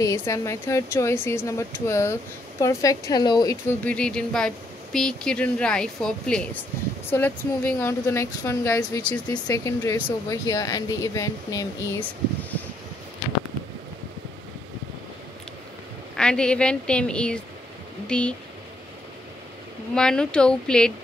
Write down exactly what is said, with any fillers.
And my third choice is number twelve, Perfect Hello. It will be written by P. Kiran Rai for Place. So let's moving on to the next one, guys, which is the second dress over here, and the event name is and the event name is the Manutau Plate